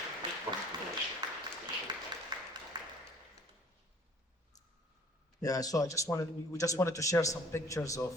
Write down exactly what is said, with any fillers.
Yeah, so I just wanted, we just wanted to share some pictures of